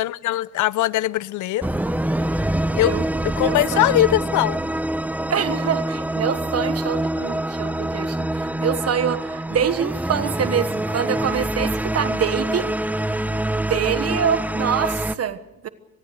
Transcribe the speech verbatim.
Mas ela, a avó dela é brasileira. Eu, eu acompanho só a vida, pessoal. Meu sonho, show de Deus. Meu sonho desde a infância mesmo. Quando eu comecei a escutar Baby dele, eu, nossa.